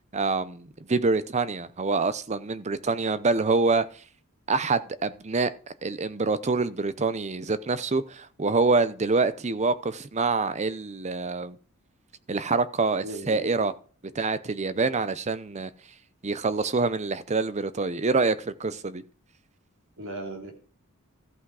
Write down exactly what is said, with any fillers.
آم، في بريطانيا. هو أصلا من بريطانيا، بل هو أحد أبناء الإمبراطور البريطاني ذات نفسه. وهو دلوقتي واقف مع ال- الحركة الثائرة بتاعة اليابان علشان يخلصوها من الاحتلال البريطاني. إيه رأيك في القصة دي؟ لا لا